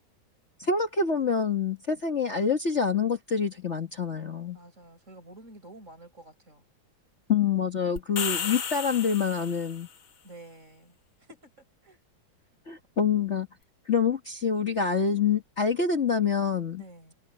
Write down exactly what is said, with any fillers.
생각해 보면 세상에 알려지지 않은 것들이 되게 많잖아요. 맞아요. 저희가 모르는 게 너무 많을 것 같아요. 음 맞아요. 그 윗사람들만 아는 네. 뭔가 그럼 혹시 우리가 알 알게 된다면 네.